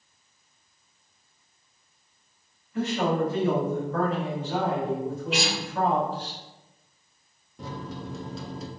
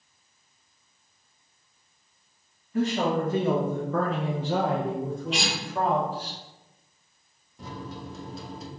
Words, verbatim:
This shall reveal the burning anxiety with which he frogs.